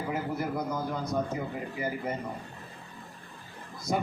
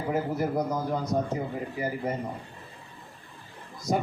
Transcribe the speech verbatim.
बड़े बुजुर्ग, नौजवान साथियों, मेरे प्यारी बहनों, सब